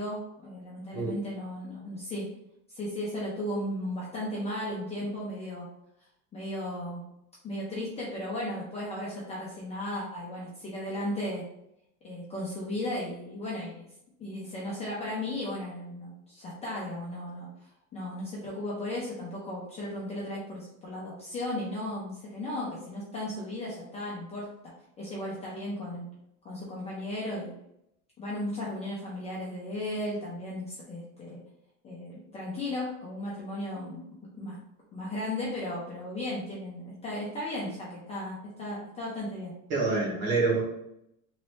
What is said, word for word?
eh, lamentablemente no, no, no sé, sí, sí, eso lo tuvo bastante mal, un tiempo medio, medio, medio triste, pero bueno, después ahora ya está resignada, y bueno, sigue adelante eh, con su vida y, y bueno, y, y dice, no será para mí, y bueno, no, ya está, digamos, no, no, no, no se preocupa por eso, tampoco, yo le pregunté la otra vez por, por la adopción y no, dice que no, que si no está en su vida ya está, no importa, ella igual está bien con, con su compañero, van a muchas reuniones familiares de él, también este, eh, tranquilo, con un matrimonio más, más grande, pero, pero bien, tienen, está, está bien, ya que está, está, está bastante bien. Qué bueno, me alegro